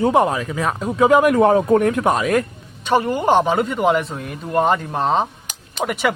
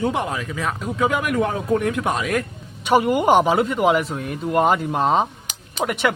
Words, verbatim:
ရိုးပါပါတယ်ခင်ဗျအခုပြောပြမယ့်လူကတော့ကိုလင်းဖြစ်ပါတယ်၆ရိုးကဘာလို့ဖြစ်သွားလဲဆိုရင်သူကဒီမှာဟောတစ်ချက်